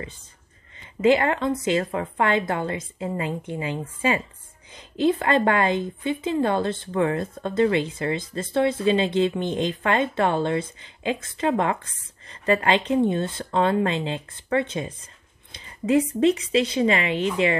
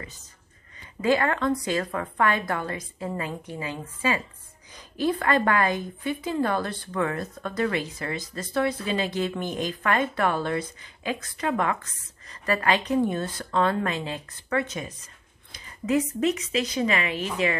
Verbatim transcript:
They are on sale for five dollars and ninety-nine cents. If I buy fifteen dollars worth of the razors, the store is gonna give me a five dollars extra box that I can use on my next purchase. This big stationery, they're